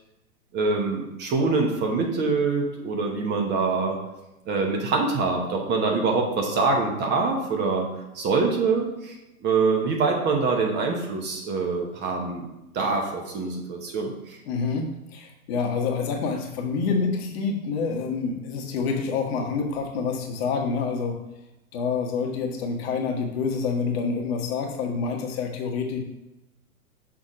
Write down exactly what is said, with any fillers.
ähm, schonend vermittelt oder wie man da, äh, mit handhabt, ob man da überhaupt was sagen darf oder sollte, äh, wie weit man da den Einfluss, äh, haben darf auf so 'ne Situation. Mhm. Ja, also, ich sage mal, als Familienmitglied, ne, ähm, ist es theoretisch auch mal angebracht, mal was zu sagen, ne? Also, da sollte jetzt dann keiner dir böse sein, wenn du dann irgendwas sagst, weil du meintest ja theoreti